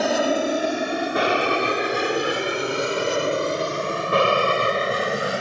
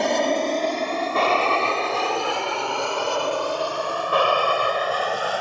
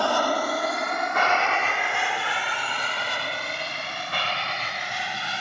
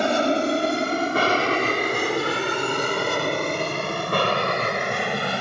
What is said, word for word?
(no speech)